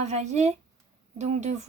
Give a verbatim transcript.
travailler, donc de